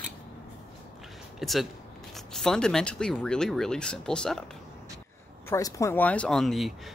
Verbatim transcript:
It's a fundamentally really, really simple setup. Price point wise on the